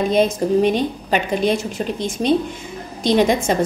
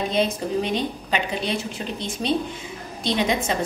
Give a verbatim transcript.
लिया है, इसको भी मैंने कट कर लिया है छोटे छोटे पीस में। तीन अदद सब्ज़